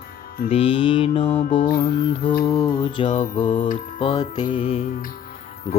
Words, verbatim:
Dinabandhu জগৎপতে